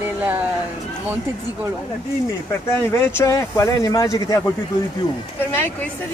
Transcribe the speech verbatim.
del Montezigolo. Dimmi, per te invece qual è l'immagine che ti ha colpito di più? Per me è questa di